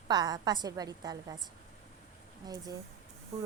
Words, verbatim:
পা পাশের বাড়ির তাল গাছ। এই যে